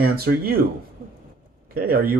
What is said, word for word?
answer you. Okay, are you